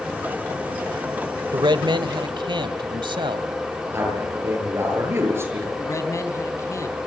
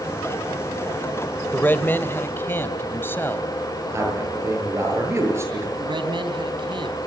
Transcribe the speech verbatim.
The red men had a camp to themselves. How did they gather news? The red men had a camp.